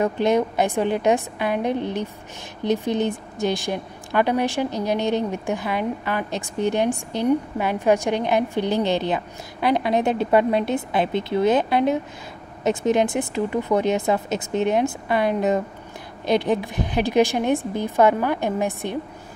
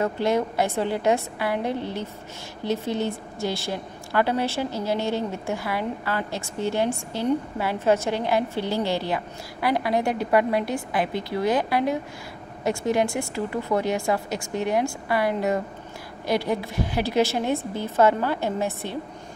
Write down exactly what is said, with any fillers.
autoclave, isolators, and lyophilization. Automation engineering with hand-on experience in manufacturing and filling area. And another department is I P Q A, and experience is two to four years of experience, and uh, ed- ed- education is B Pharma M S c.